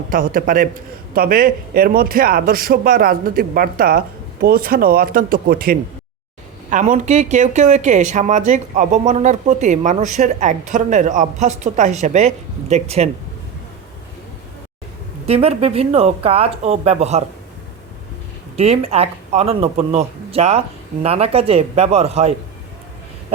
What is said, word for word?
বার্তা হতে পারে। তবে এর মধ্যে আদর্শ বা রাজনৈতিক বার্তা পৌঁছানো অত্যন্ত কঠিন। এমনকি কেউ কেউ একে সামাজিক অবমাননার প্রতি মানুষের এক ধরনের অভ্যস্ততা হিসেবে দেখছেন। ডিমের বিভিন্ন কাজ ও ব্যবহার। ডিম এক অনন্য পণ্য যা নানা কাজে ব্যবহার হয়।